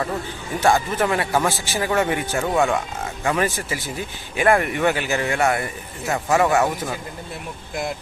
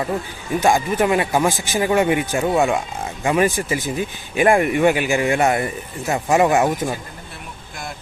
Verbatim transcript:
పాటు ఇంత అద్భుతమైన క్రమశిక్షణ కూడా మీరు ఇచ్చారు. వాళ్ళు గమనిస్తే తెలిసింది. ఎలా ఇవ్వగలిగారు? ఎలా ఇంత ఫాలో అవుతున్నారు?